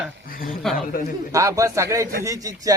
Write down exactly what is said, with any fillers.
हा बस सगळ्याची हीच इच्छा